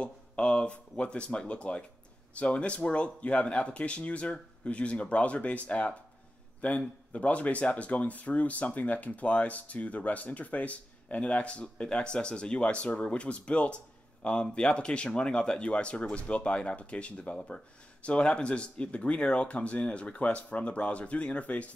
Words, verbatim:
of what this might look like. So in this world, you have an application user who's using a browser-based app. Then the browser-based app is going through something that complies to the REST interface, and it, acts, it accesses a U I server, which was built, um, the application running off that U I server was built by an application developer. So what happens is it, the green arrow comes in as a request from the browser through the interface to